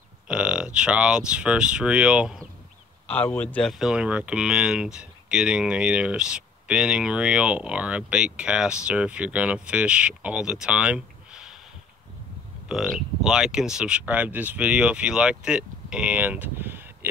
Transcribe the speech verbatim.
a child's first reel, I would definitely recommend getting either a spinning reel or a bait caster if you're gonna fish all the time. But like and subscribe this video if you liked it, and